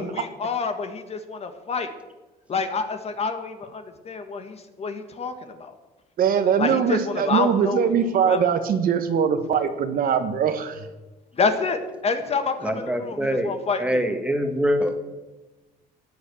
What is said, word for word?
We are, but he just want to fight. Like I, it's like I don't even understand what he's what he talking about. Man, that like Anubis, Anubis, let me find out you just want to fight, but nah, bro. That's it. Anytime I come like in the room, I say, you just want to fight. Hey, it's real.